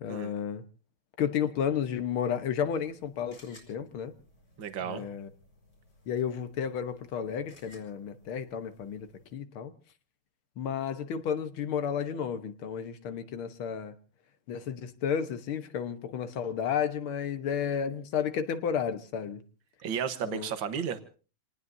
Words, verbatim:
Hum, Uh, porque eu tenho planos de morar. Eu já morei em São Paulo por um tempo, né? legal. E aí eu voltei agora para Porto Alegre, que é minha, minha terra e tal, minha família tá aqui e tal. Mas eu tenho planos de morar lá de novo. Então a gente tá meio que nessa, nessa distância, assim, fica um pouco na saudade, mas é, a gente sabe que é temporário, sabe? E ela, você tá bem com Então, sua família?